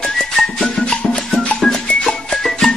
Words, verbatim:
(no speech)